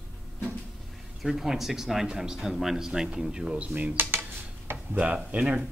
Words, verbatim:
three point six nine times ten to the minus nineteen joules means the ener